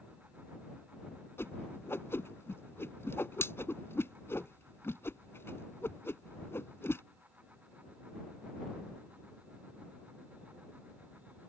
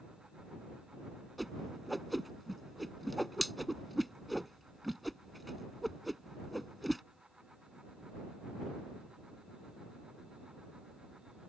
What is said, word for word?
(no speech)